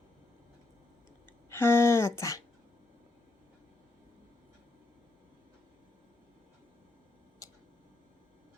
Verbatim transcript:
ห้าจ้ะ